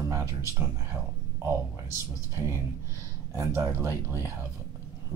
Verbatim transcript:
the matter is going to help always with pain, and I lately have